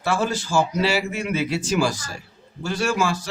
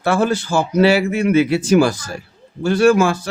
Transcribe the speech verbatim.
তাহলে স্বপ্নে একদিন দেখেছি মাস্টার, বুঝেছো মাস্টার